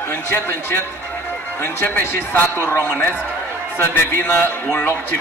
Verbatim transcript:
încet, încet începe și satul românesc să devină un loc civilizat.